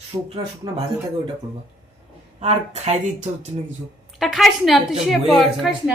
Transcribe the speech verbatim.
শুকনা শুকনা ভাজা থাকে ওটা করবা। আর খাইতে ইচ্ছা হচ্ছে না কিছু। তা খাইস না, তুই শুয়ে পড়, খাইস না।